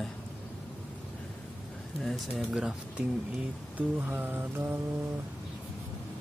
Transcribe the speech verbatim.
Saya grafting itu halal.